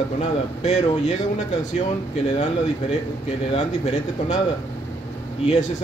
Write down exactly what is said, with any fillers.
tonada, pero llega una canción que le dan la difere- que le dan diferente tonada, y es esa